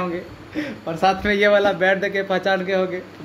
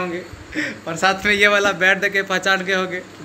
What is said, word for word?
होंगे और साथ में ये वाला बैठ दे के पहचान के होंगे।